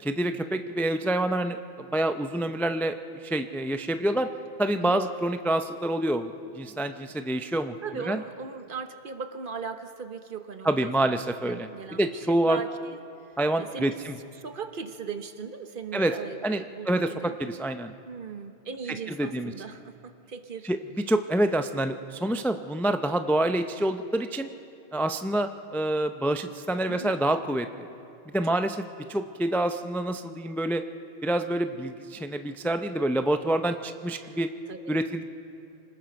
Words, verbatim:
Kedi ve köpek gibi evcil hayvanlar, hani, bayağı uzun ömürlerle şey, eee, yaşayabiliyorlar. Tabii bazı kronik rahatsızlıklar oluyor. Cinsten cinse değişiyor Tabii, muhtemelen. onun onun artık bir bakımla alakası tabii ki yok. Hani, o Tabii, biraz maalesef doğuştan öyle. Bir gelen bir de şey. çoğu artık Belki hayvan senin üretim. s sokak kedisi demiştin, değil mi senin, Evet, eee, hani Evet, evet, sokak kedisi aynen. Hımm. En iyi Tekir cins aslında. dediğimiz. Tekir. Şey, birçok Evet, aslında, hani, sonuçta bunlar daha doğayla iç içe oldukları için, eee, aslında, eee, bağışıklık sistemleri vs. daha kuvvetli. Bir de Çok maalesef birçok kedi aslında nasıl diyeyim, böyle, biraz, böyle, bilgi şeyine bilgisayar değil de böyle laboratuvardan çıkmış gibi Tabii. üretil